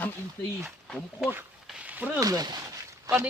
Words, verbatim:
ทำอินทรีย์ผมโคตรปลื้มเลยตอนนี้